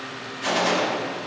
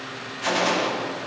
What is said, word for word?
(no speech)